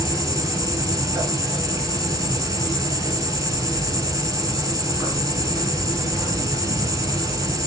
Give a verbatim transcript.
(no speech)